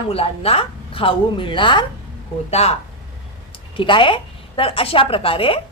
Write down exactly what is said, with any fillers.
मुलांना खाऊ मिळणार होता. ठीक आहे. तर अशा प्रकारे